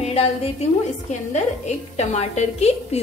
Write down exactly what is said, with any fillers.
मैं डाल देती हूँ इसके अंदर एक टमाटर की